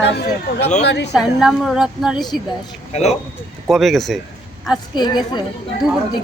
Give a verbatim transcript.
তার নাম রত্না ঋষি দাস। কবে গেছে? আজকে গেছে দুপুর দিকে।